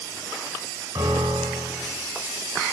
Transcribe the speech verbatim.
(no speech)